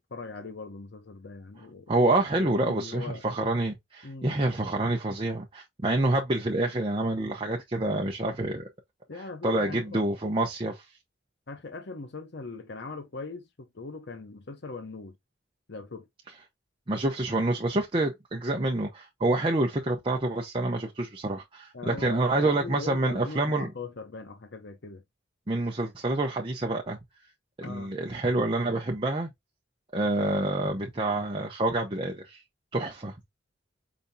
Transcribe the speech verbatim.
اتفرج عليه برضه المسلسل ده يعني هو اه حلو، لا بس يحيى و... الفخراني، مم. يحيى الفخراني فظيع، مع انه هبل في الاخر يعني، عمل حاجات كده مش عارف إيه، يعني طالع فكرة جده في مصيف. آخر آخر مسلسل اللي كان عمله كويس شفته له كان مسلسل ونوس، لو شفت. ما شفتش ونوس، بس شفت اجزاء منه. هو حلو الفكره بتاعته، بس انا ما شفتوش بصراحه. يعني لكن هو انا عايز اقول لك تقريبا مثلا من افلامه، ألفين وتسعتاشر باين أو حاجة زي كده. من مسلسلاته الحديثه بقى اه ال- الحلوه اللي انا بحبها، آه بتاع خواجه عبد القادر، تحفه.